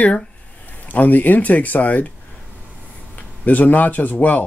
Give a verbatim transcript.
Here, on the intake side, there's a notch as well.